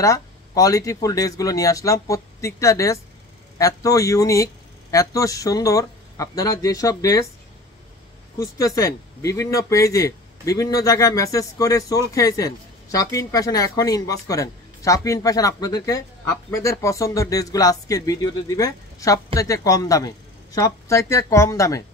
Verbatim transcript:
কোয়ালিটিফুল ড্রেসগুলো নিয়ে আসলাম। প্রত্যেকটা ড্রেস এত ইউনিক, এত সুন্দর। আপনারা যেসব ড্রেস খুঁজতেছেন, বিভিন্ন পেজে বিভিন্ন জায়গায় মেসেজ করে সোল খেয়েছেন, শাপিন ফ্যাশনে এখনই ইনবক্স করেন। শাপিন ফ্যাশন আপনাদেরকে আপনাদের পছন্দের ড্রেসগুলো আজকের ভিডিওতে দিবে সবচাইতে কম দামে, সবচাইতে কম দামে।